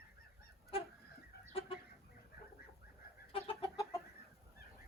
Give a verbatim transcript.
(no speech)